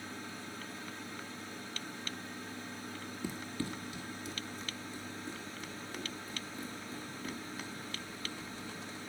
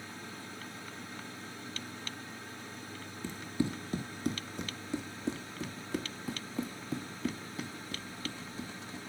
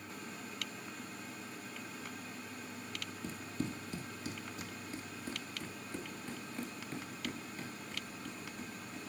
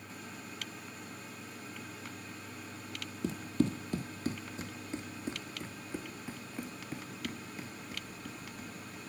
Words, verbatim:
(no speech)